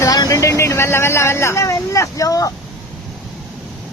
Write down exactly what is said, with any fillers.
മെല്ലെ മെല്ലെ മെല്ലെ മെല്ലെ സ്ലോ